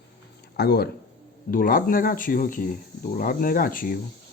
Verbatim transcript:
Agora, do lado negativo aqui, do lado negativo,